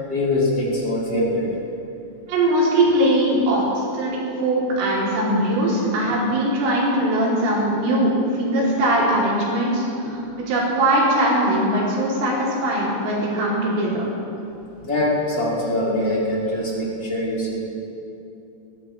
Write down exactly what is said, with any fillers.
Revisiting old favorite. I'm mostly playing acoustic folk and some blues. I have been trying to learn some new fingerstyle arrangements, which are quite challenging but so satisfying when they come together. That sounds lovely. I can just picture you singing.